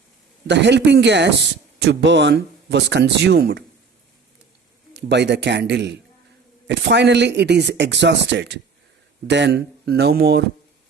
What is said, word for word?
The helping gas to burn was consumed by the candle. And finally it is exhausted. Then no more